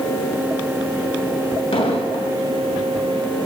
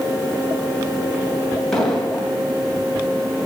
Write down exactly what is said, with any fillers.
(no speech)